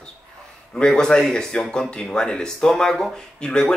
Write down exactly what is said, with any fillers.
Luego esa digestión continúa en el estómago y luego